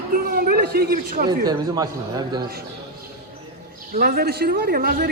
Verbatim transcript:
Böyle şey gibi çıkartıyor. En temizi makine ya bir tane. Lazer ışını var ya, lazer